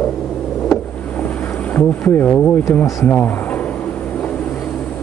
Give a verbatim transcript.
ロープウェイは動いてますな。